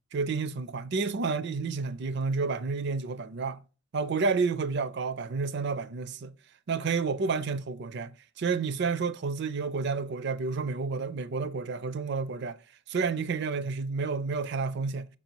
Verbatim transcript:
这个定期存款，定期存款的利利息很低，可能只有百分之一点几或百分之二，然后国债利率会比较高，百分之三到百分之四。那可以，我不完全投国债。其实你虽然说投资一个国家的国债，比如说美国国的美国的国债和中国的国债，虽然你可以认为它是没有没有太大风险。